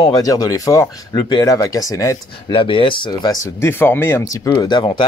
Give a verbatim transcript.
on va dire de l'effort, le P L A va casser net, l'A B S va se déformer un petit peu davantage.